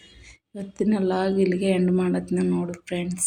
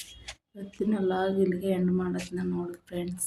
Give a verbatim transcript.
ಇವತ್ತು ದಿನ ಲಾಗ್ ಇಲ್ಲಿಗೆ ಎಂಡ್ ಮಾಡತ್ತೀನಿ ನೋಡಿ ಫ್ರೆಂಡ್ಸ್.